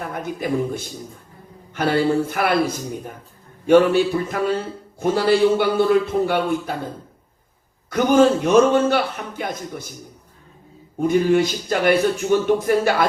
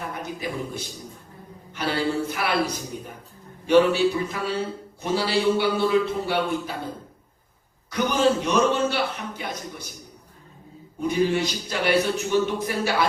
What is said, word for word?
사랑하기 때문인 것입니다. 하나님은 사랑이십니다. 여러분이 불타는 고난의 용광로를 통과하고 있다면 그분은 여러분과 함께 하실 것입니다. 우리를 위해 십자가에서 죽은 독생자